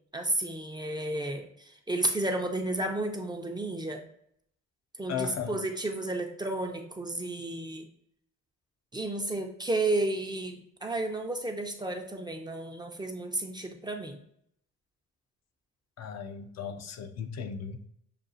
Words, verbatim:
Assim, é, eles quiseram modernizar muito o mundo ninja, com Aham. dispositivos eletrônicos e, e não sei o quê. E, ah, eu não gostei da história também, não, não fez muito sentido pra mim. Ai, nossa, entendo.